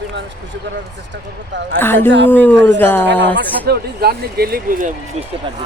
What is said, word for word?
আলুর গাছ।